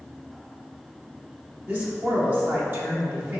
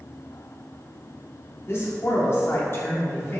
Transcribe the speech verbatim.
This horrible sight turned me faint.